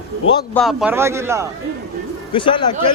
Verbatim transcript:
ಹೋಗ್ ಬಾ, ಪರವಾಗಿಲ್ಲ. ಕುಶಾಲ